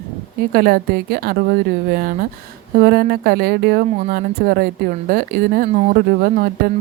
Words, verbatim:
ഈ കലാത്തിക്ക് അറുപത് രൂപയാണ്. അതുപോലെ തന്നെ കലേഡിയോ മൂന്നാലഞ്ച് വെറൈറ്റി ഉണ്ട്. ഇതിന് നൂറ് രൂപ, നൂറ്റൻപത്